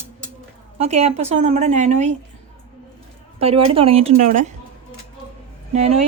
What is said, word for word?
Okay, അപ്പോൾ so നമ്മുടെ നാനോയി പരിപാടി തുടങ്ങിയിട്ടുണ്ട് അവിടെ. നാനോയി